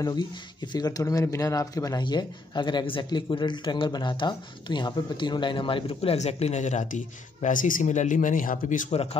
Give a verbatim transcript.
होगी। ये फिगर थोड़ी मैंने बिना नाप के बनाई है। अगर एग्जैक्टली इक्विलेटरल ट्रायंगल बनाता तो यहाँ पे तीनों लाइन हमारी बिल्कुल एग्जैक्टली नज़र आती। वैसे ही सिमिलरली मैंने यहाँ पे भी इसको रखा।